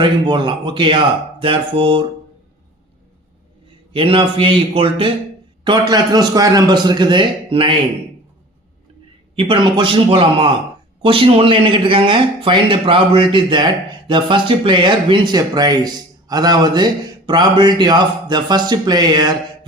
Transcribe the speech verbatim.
வரைக்கும் போடலாம். ஓகேயா? Therefore n of a equal to total எத்தனை ஸ்கொயர் நம்பர்ஸ் இருக்குது? நைன். இப்போ நம்ம கொஸ்டின் போகலாமா? கொஸ்டின் ஒன்றில் என்ன கேட்டிருக்காங்க? Find the probability that the first player wins a price. அதாவது probability of the first player